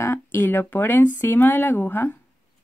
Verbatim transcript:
hilo por encima de la aguja